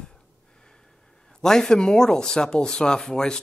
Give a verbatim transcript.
Life immortal, Seppel's soft voice